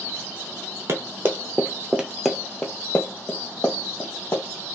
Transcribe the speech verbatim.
(no speech)